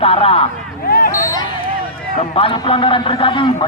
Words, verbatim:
Tara. Kembali pelanggaran terjadi.